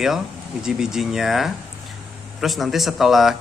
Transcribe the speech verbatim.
biji-bijinya. Terus nanti setelah